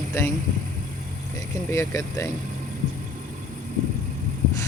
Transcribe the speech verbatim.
thing. It can be a good thing.